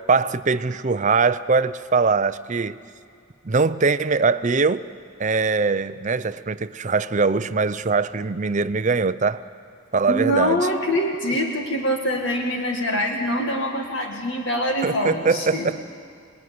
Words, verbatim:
Participei de um churrasco, olha te falar, acho que não tem. me- Eu, é, né, já experimentei com churrasco gaúcho, mas o churrasco de mineiro me ganhou, tá? Falar a Não verdade. acredito que você veio em Minas Gerais e não deu uma passadinha em Belo Horizonte.